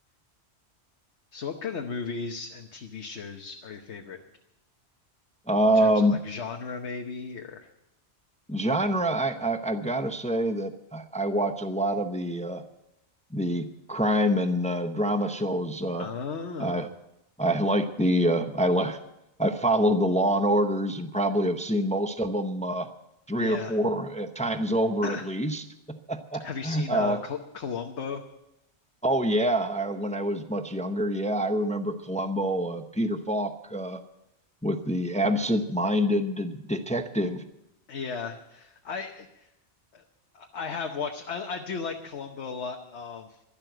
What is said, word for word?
So what kind of movies and T V shows are your favorite in terms of Um, like genre maybe or Genre, I, I I've got to say that I, I watch a lot of the uh, the crime and uh, drama shows. Uh, I oh, I like the uh, I like I follow the Law and Orders and probably have seen most of them uh, three or yeah. four uh, times over at least. Have you seen uh uh, Col- Columbo? oh yeah, I, when I was much younger, yeah, I remember Columbo, uh, Peter Falk uh, with the absent-minded detective. Yeah. I I have watched I, I do like Columbo a lot. Um